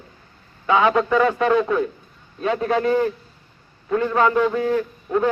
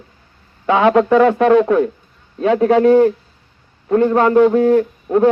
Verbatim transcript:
तर हा फक्त रस्ता रोको आहे. या ठिकाणी पोलीस बांधव बी उभे